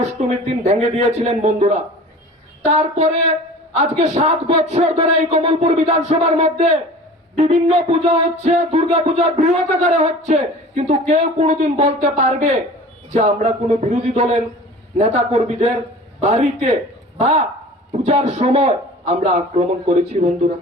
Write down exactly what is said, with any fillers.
অষ্টমীর দিন ভেঙে দিয়েছিলেন বন্ধুরা। তারপরে আজকে সাত বছর ধরে এই কমলপুর বিধানসভার মধ্যে বিভিন্ন পূজা হচ্ছে, দুর্গা পূজা বৃহৎ আকারে হচ্ছে, কিন্তু কেউ কোনোদিন বলতে পারবে যে আমরা কোনো বিরোধী দলের নেতা কর্মীদের বাড়িতে বা পূজার সময় আমরা আক্রমণ করেছি বন্ধুরা।